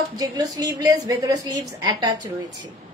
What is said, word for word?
যেগুলো স্লিভলেস, ভেতরে sleeves attach রয়েছে।